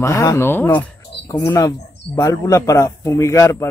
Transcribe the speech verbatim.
Ajá, ¿no? No, como una válvula para fumigar, para